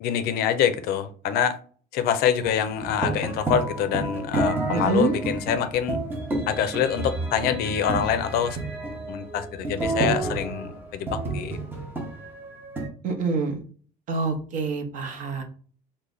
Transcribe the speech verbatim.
gini-gini aja gitu, karena sifat saya juga yang, eee, agak introvert gitu dan, eee, pemalu Mhm. bikin saya makin agak sulit untuk tanya di orang lain atau s komunitas gitu. Jadi saya sering kejebak di Mhm. Oke, paham.